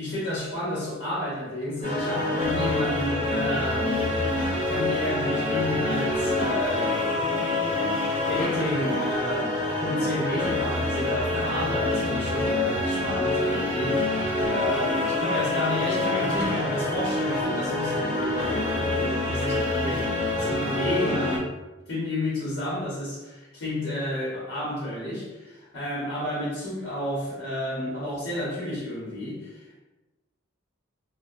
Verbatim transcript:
Ich finde das spannend, dass du Arbeit erwähnst, denn ich habe jemanden äh, kennengelernt, den ich irgendwie als äh, Dating äh, und zehn Medien arbeitet auf der Arbeit. Das finde ich schon äh, spannend. Äh, ich kann mir jetzt gar nicht, ich kann mir natürlich gar nicht das vorstellen, ich finde das ein bisschen, das Kollegen finden irgendwie zusammen, das ist, klingt äh, abenteuerlich, ähm, aber in Bezug auf, ähm, aber auch sehr natürlich irgendwie.